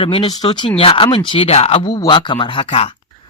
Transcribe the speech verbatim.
ministocin ya amince da abubuwa kamar haka.